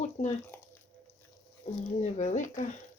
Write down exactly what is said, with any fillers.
невелика.